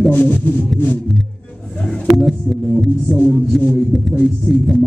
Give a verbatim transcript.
Bless the Lord. We so enjoyed the praise team from